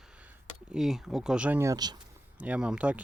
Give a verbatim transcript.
i ukorzeniacz. Ja mam taki.